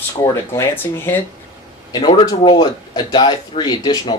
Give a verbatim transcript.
scored a glancing hit. In order to roll a, a die three additional